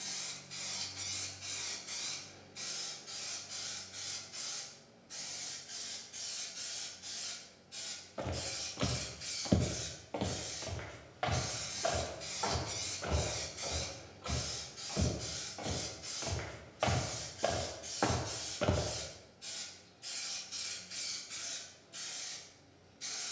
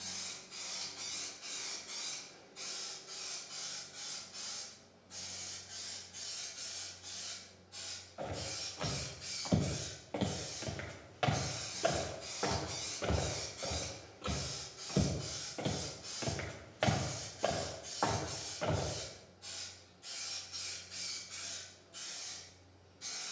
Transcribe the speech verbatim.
(no speech)